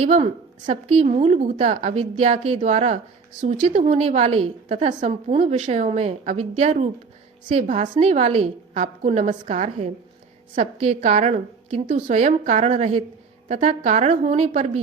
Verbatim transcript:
एवं सबकी मूलभूत अविद्या के द्वारा सूचित होने वाले तथा संपूर्ण विषयों में अविद्या रूप से भासने वाले आपको नमस्कार है। सबके कारण किंतु स्वयं कारण रहित तथा कारण होने पर भी